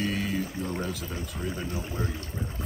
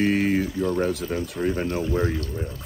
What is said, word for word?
your residence or even know where you live.